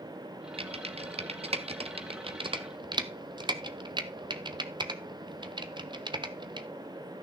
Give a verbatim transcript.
(no speech)